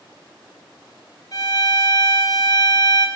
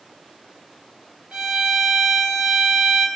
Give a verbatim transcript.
(no speech)